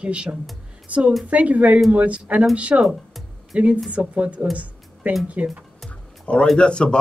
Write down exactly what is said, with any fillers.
education. So thank you very much, and I'm sure you're going to support us. Thank you. All right, that's about